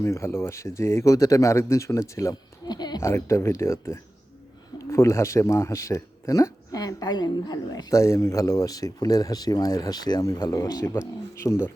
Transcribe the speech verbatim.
আমি ভালোবাসি যে এই কবিতাটা আমি আরেকদিন শুনেছিলাম আরেকটা ভিডিওতে। ফুল হাসে মা হাসে, তাই না? তাই আমি ভালোবাসি, তাই আমি ভালোবাসি ফুলের হাসি মায়ের হাসি আমি ভালোবাসি। বাহ, সুন্দর।